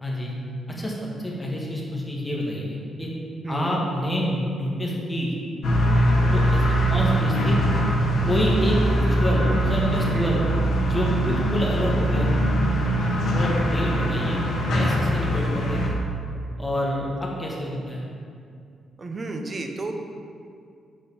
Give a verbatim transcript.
हाँ जी। अच्छा सबसे पहली चीज़ मुझे ये बताइए कि हुँ। आपने नोटिस की तो ऐसी कौन-सी चीज़ थी? कोई एक रिचुअल या फेस्टिवल जो बिल्कुल अलग हो गया? थोड़ा डिटेल में बताइए, कैसे सेलिब्रेट करते थे और अब कैसे होता है? हुँ, जी, तो